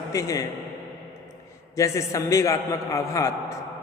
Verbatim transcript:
सकते हैं, जैसे संवेगात्मक आघात,